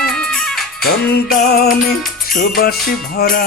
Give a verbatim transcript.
চন্দনে সুবাসী ভরা